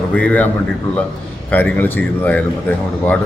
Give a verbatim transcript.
revive ചെയ്യാൻ വേണ്ടിയിട്ടുള്ള കാര്യങ്ങൾ ചെയ്യുന്നതായാലും അദ്ദേഹം ഒരുപാട്